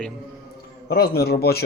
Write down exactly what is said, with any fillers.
Розмір робочого